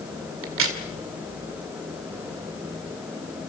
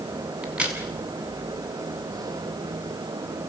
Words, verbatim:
(no speech)